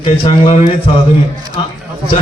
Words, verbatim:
काही चांगला नाही तुम्ही